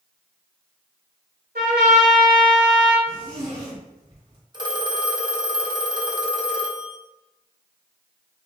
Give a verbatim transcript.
(no speech)